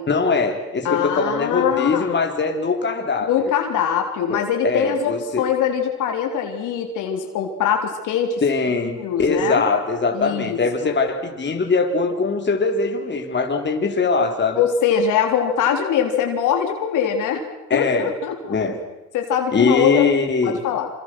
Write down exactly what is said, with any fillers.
Não é. Esse que eu tô falando é rodízio, Ah, mas é no no cardápio. cardápio, mas ele tem as É, opções você ali de quarenta itens ou pratos quentes tem, frios, né? exato, exatamente. Aí você Isso. vai pedindo de acordo com o seu desejo mesmo, mas não tem buffet lá, sabe? Ou seja, é à vontade mesmo, você morre de comer, né? É, né? Você sabe que uma outra pode E falar.